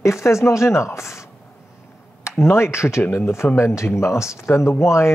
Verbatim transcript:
If there's not enough nitrogen in the fermenting must, then the wine